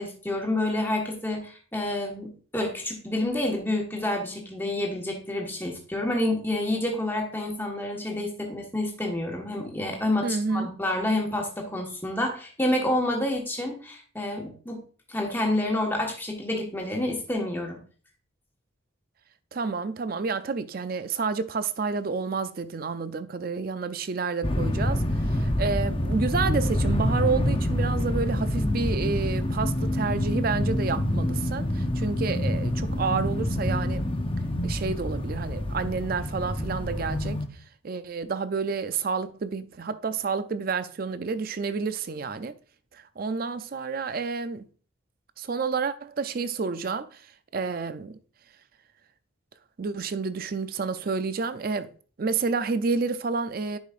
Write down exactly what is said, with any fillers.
istiyorum. Böyle herkese eee, böyle küçük bir dilim değil de büyük güzel bir şekilde yiyebilecekleri bir şey istiyorum. Hani e, yiyecek olarak da insanların şeyde hissetmesini istemiyorum. Hem, e, hem Hı hı. atıştırmalıklarla hem pasta konusunda. Yemek olmadığı için e, bu hani kendilerini orada aç bir şekilde gitmelerini istemiyorum. Tamam, tamam. Ya, tabii ki, hani, sadece pastayla da olmaz dedin anladığım kadarıyla. Yanına bir şeyler de koyacağız. Eee, güzel de seçim. Bahar olduğu için biraz da böyle hafif bir, eee, pasta tercihi bence de yapmalısın. Çünkü, eee, çok ağır olursa, yani, şey de olabilir, hani, annenler falan filan da gelecek. Eee, daha böyle sağlıklı bir hatta sağlıklı bir versiyonunu bile düşünebilirsin, yani. Ondan sonra, emm, son olarak da şeyi soracağım. Emm Dur şimdi düşünüp sana söyleyeceğim. Eee, mesela hediyeleri falan, eee,